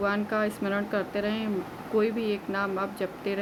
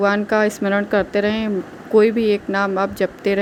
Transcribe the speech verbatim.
भगवान का स्मरण करते रहें, कोई भी एक नाम आप जपते रहें।